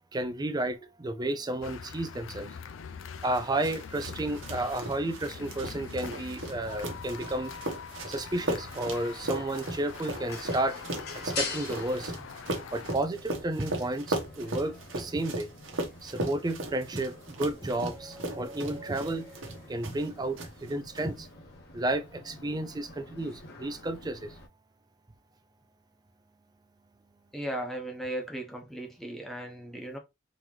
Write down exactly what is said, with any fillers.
can rewrite the way someone sees themselves. A high trusting, uh, a highly trusting person can be uh, can become suspicious, or someone cheerful can start expecting the worst. But positive turning points work the same way. Supportive friendship, good jobs, or even travel can bring out hidden strengths. Life experiences continues resculptures it. Yeah, I mean, I agree completely. And, you know,